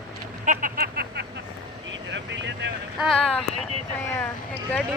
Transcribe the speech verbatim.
હા અહીંયા એક ગાડી